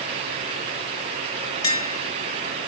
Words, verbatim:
(no speech)